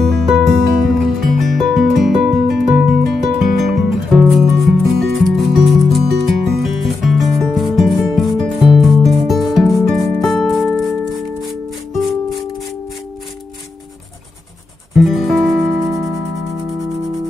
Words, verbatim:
(no speech)